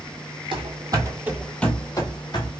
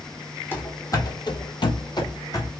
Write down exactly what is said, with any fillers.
(no speech)